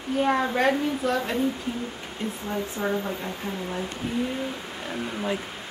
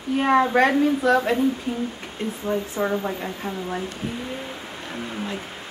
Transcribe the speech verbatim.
Yeah, red means love. I think pink is like sort of like I kind of like you, and like